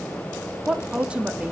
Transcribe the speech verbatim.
What ultimately